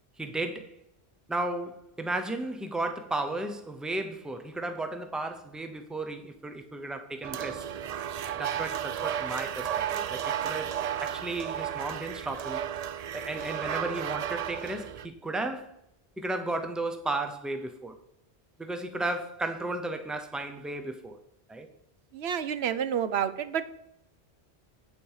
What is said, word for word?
He did. Now imagine he got the powers way before. He could have gotten the powers way before he, if if he could have taken risk. That's what that's what my perspective. Like it could have actually his mom didn't stop him, and and whenever he wanted to take a risk, he could have he could have gotten those powers way before, because he could have controlled the Vecna's mind way before, right? Yeah, you never know about it, but